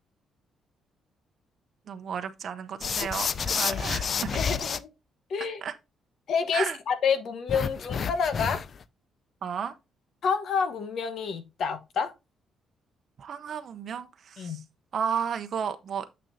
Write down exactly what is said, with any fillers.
너무 어렵지 않은 거 주세요. 제발. 세계 사 대 문명 중 하나가 어? 황하 문명이 있다, 없다? 황하 문명? 응. 아, 이거 뭐